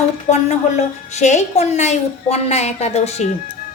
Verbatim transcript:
উৎপন্ন হলো, সেই কন্যাই উৎপন্না একাদশী।